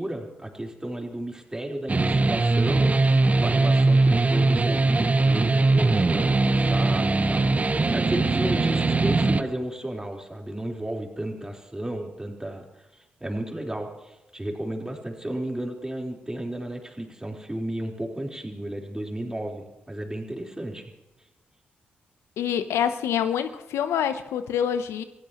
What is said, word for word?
a questão ali do mistério da investigação, com a relação com o aquele filme de suspense mais emocional, sabe? Não envolve tanta ação, tanta... É muito legal. Te recomendo bastante. Se eu não me engano, tem, tem ainda na Netflix. É um filme um pouco antigo, ele é de dois mil e nove, mas é bem interessante. E é assim, é um único filme ou é tipo trilogia?